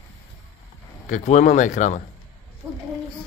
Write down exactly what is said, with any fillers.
Какво има на екрана? Футболни